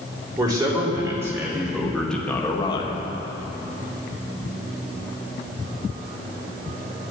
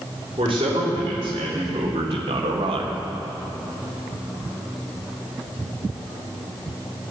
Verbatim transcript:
For several minutes, Andy Foger did not arrive.